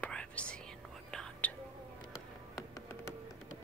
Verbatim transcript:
privacy and whatnot.